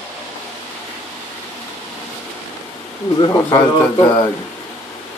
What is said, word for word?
אכלת דג.